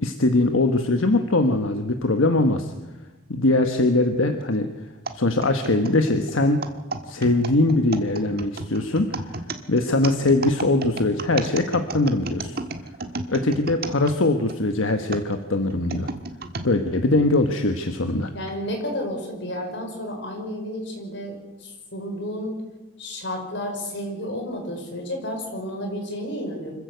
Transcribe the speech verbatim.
istediğin olduğu sürece mutlu olman lazım. Bir problem olmaz. Diğer şeyleri de hani sonuçta aşk evliliği de şey, sen sevdiğin biriyle evlenmek istiyorsun ve sana sevgisi olduğu sürece her şeye katlanırım diyorsun. Öteki de parası olduğu sürece her şeye katlanırım diyor. Böyle bir denge oluşuyor işin sonunda. Yani ne kadar olsa bir yerden sonra aynı evin içinde sunduğun şartlar sevgi olmadığı sürece ben sonlanabileceğine inanıyorum.